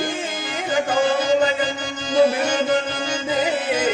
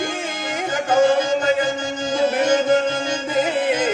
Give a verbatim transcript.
(no speech)